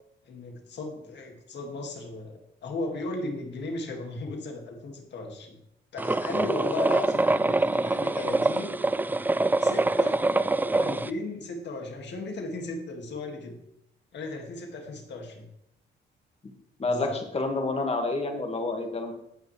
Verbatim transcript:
ان اقتصاد اقتصاد مصر، هو بيقول لي ان الجنيه مش هيبقى موجود سنه ألفين وستة وعشرين. تخيل والله ألفين وستة وعشرين، مش فاهم ليه ثلاثين ستة، بس هو قال لي كده، قال لي ثلاثين ستة ألفين وستة وعشرين. ما قالكش الكلام ده بناء على ايه يعني، ولا هو ايه كلام؟